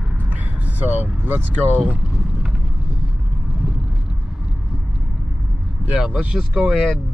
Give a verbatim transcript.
So let's go. Yeah, let's just go ahead and